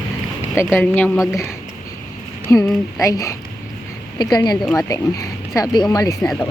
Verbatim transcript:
Tagal niyang maghintay. Tagal niya dumating. Sabi umalis na daw